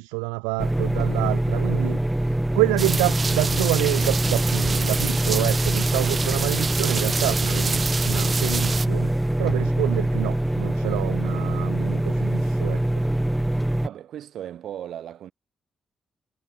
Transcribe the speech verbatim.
da una parte o dall'altra, quindi quella che dà, dà giovane da, da, da piccolo, ecco, pensavo fosse una maledizione, in realtà però per risponderti no, non ce l'ho una, ecco. Vabbè, questo è un po' la, la